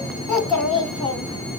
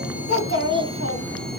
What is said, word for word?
That's everything.